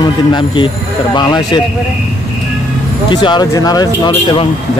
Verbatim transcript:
প্রধানমন্ত্রীর নাম কি, তার বাংলাদেশের কিছু আরো জেনারেল নলেজ এবং